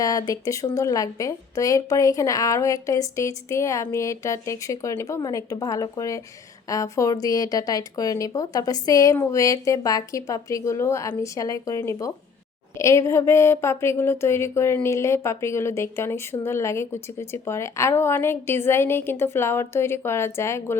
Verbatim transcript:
দেখতে সুন্দর লাগবে। তো এরপরে এখানে আরও একটা স্টিচ দিয়ে আমি এটা টেকসই করে নিব, মানে একটু ভালো করে ফোর দিয়ে এটা টাইট করে নিব। তারপর সেম ওয়েতে বাকি পাপড়িগুলো আমি সেলাই করে নিব। এইভাবে পাপড়িগুলো তৈরি করে নিলে পাপড়িগুলো দেখতে অনেক সুন্দর লাগে, কুচি কুচি পরে। আরও অনেক ডিজাইনেই কিন্তু ফ্লাওয়ার তৈরি করা যায়।